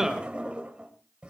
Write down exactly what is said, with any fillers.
(no speech)